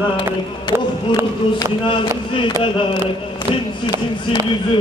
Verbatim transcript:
Oh vurdu sinemizi delerek, sinsi sinsi yüzü